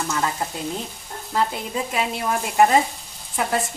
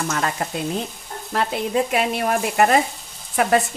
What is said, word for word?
ಮಾಡಾಕತ್ತೀನಿ. ಮತ್ತು ಇದಕ್ಕೆ ನೀವು ಬೇಕಾದ್ರೆ ಸಬ್ಬಸ್ಗೆ